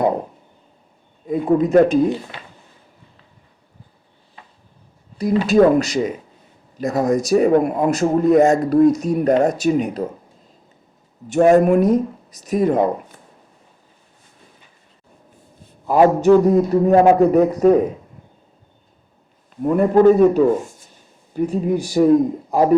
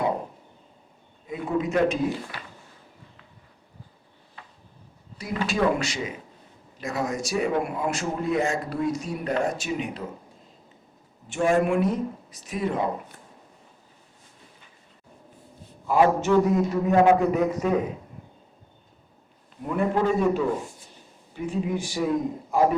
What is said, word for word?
এই কবিতাটি তিনটি অংশে লেখা হয়েছে এবং অংশগুলি এক দুই তিন দ্বারা চিহ্নিত। জয়মণি স্থির হও। আজ যদি তুমি আমাকে দেখতে, মনে পড়ে যেত পৃথিবীর সেই আদি